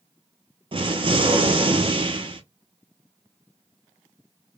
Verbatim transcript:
(no speech)